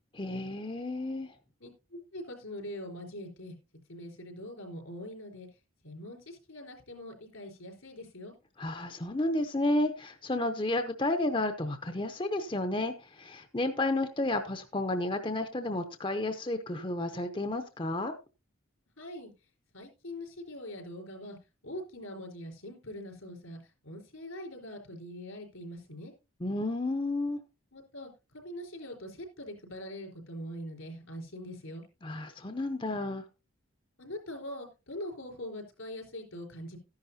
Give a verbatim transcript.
へえ。日常生活の例を交えて説明する動画も多いので、専門知識がなくても理解しやすいですよ。ああ、そうなんですね。その図や具体例があると分かりやすいですよね。年配の人やパソコンが苦手な人でも使いやすい工夫はされていますか？はい。最近の資料や動画は大きな文字やシンプルな操作、音声ガイドが取り入れられていますね。うーん。また、紙の資料とセットで配られることも多いので安心ですよ。ああ、そうなんだ。あなたはどの方法が使いやすいと感じ